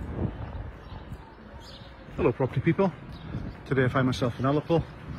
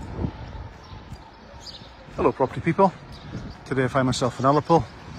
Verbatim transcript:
Hello property people, today I find myself in Ullapool